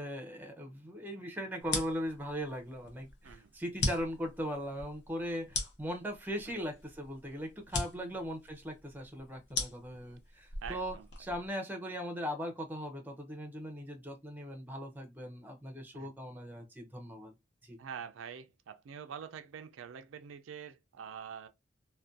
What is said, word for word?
এই বিষয় নিয়ে কথা বলে বেশ ভালোই লাগলো, অনেক স্মৃতিচারণ করতে পারলাম এবং করে মনটা ফ্রেশই লাগতেছে বলতে গেলে, একটু খারাপ লাগলেও মন ফ্রেশ লাগতেছে আসলে প্রাক্তনের কথা ভেবে। তো সামনে আশা করি আমাদের আবার কথা হবে, ততদিনের জন্য নিজের যত্ন নেবেন, ভালো থাকবেন, আপনাকে শুভকামনা জানাচ্ছি, ধন্যবাদ। জি হ্যাঁ ভাই, আপনিও ভালো থাকবেন, খেয়াল রাখবেন নিজের। আর